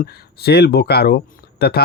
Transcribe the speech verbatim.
cell Bokaro तथा